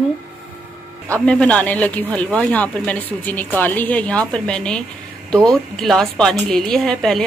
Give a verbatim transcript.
हूँ। अब मैं बनाने लगी हूँ हलवा। यहाँ पर मैंने सूजी निकाल ली है। यहाँ पर मैंने दो गिलास पानी ले लिया है। पहले